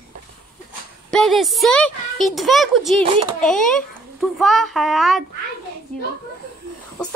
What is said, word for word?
петдесет и две години е това радио.